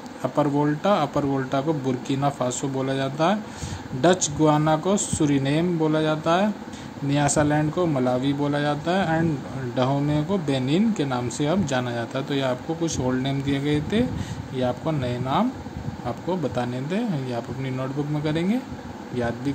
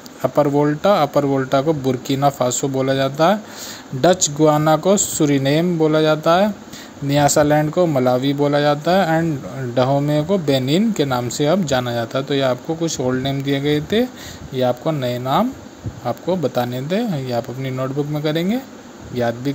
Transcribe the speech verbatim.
अपर वोल्टा, अपर वोल्टा को Burkina Faso बोला जाता है। डच गुयाना को सुरीनेम बोला जाता है। न्यासालैंड को मलावी बोला जाता है एंड डहोमे को बेनिन के नाम से अब जाना जाता है। तो ये आपको कुछ ओल्ड नेम दिए गए थे, ये आपको नए नाम आपको बताने थे, ये आप अपनी नोटबुक में करेंगे, याद भी